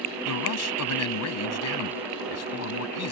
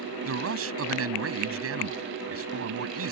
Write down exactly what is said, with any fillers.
The rush of an enraged animal is far more easy